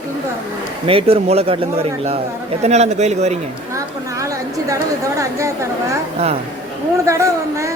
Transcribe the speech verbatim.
மேட்டூர் மூலக்காட்டுலேருந்து வரீங்களா? எத்தனை நாள் அந்த கோயிலுக்கு வரீங்க? நான் இப்போ நாலு அஞ்சு தடவை இதோட அஞ்சாவது தடவை. ஆ மூணு தடவை வந்தேன்.